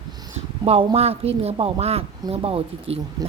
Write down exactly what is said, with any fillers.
เบามากพี่เนื้อเบามากเนื้อเบาจริงๆนะ